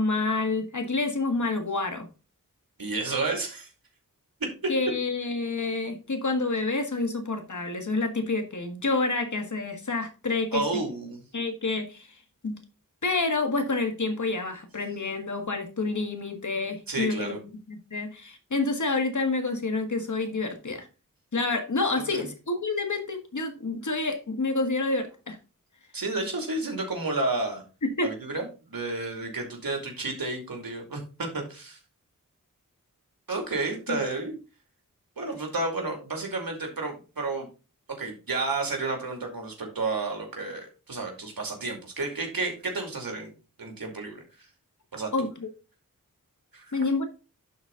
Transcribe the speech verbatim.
mal, aquí le decimos mal guaro, ¿Y eso es? que, que cuando bebe eso es insoportable. Eso es la típica que llora, que hace desastre, que se... Oh, que, que- Pero pues con el tiempo ya vas aprendiendo cuál es tu límite y sí, lo que claro. tienes que hacer. Entonces ahorita me considero que soy divertida. La verdad, no, así, Ok. humildemente yo soy, me considero divertida. Sí, de hecho, sí, siento como la, la vibra de, de que tú tienes tu chiste ahí contigo. Ok, está heavy. Bueno, pues está, bueno, básicamente, pero, pero, ok, ya sería una pregunta con respecto a lo que, tú sabes, tus pasatiempos. ¿Qué, qué, qué, qué te gusta hacer en, en tiempo libre? Ok, Pasatiempo. me